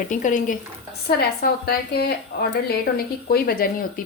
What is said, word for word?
Waiting करेंगे। अक्सर ऐसा होता है कि ऑर्डर लेट होने की कोई वजह नहीं होती,